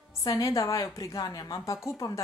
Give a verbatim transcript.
Se ne, da vaju priganjam, ampak upam, da